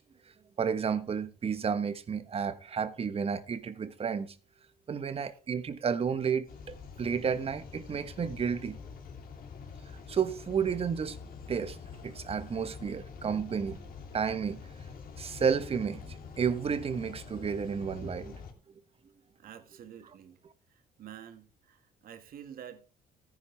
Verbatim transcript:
For example, pizza makes me ha- happy when I eat it with friends. But when I eat it alone late late at night, it makes me guilty. So food isn't just taste, it's atmosphere, company, timing, self-image, everything mixed together in one bite. Absolutely. Man, I feel that